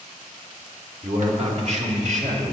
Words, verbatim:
You are about to show me shadow.